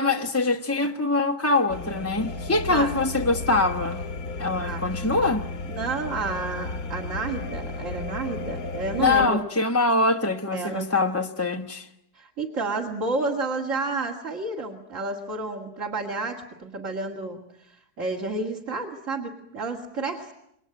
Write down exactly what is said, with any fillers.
Você já tinha pulado com a outra, né? E aquela que você gostava? Ela ah. continua? Não, a, a Nárida. Era Nárida? Eu não, não tinha uma outra que você ela. gostava bastante. Então, as boas, elas já saíram. Elas foram trabalhar, tipo, estão trabalhando é, já registradas, sabe? Elas crescem.